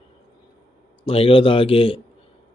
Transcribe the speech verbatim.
ನಾ ಹೇಳಿದ ಹಾಗೆ